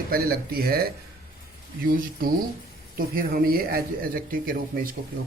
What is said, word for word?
पहले लगती है यूज टू, तो फिर हम ये एज एडजेक्टिव के रूप में इसको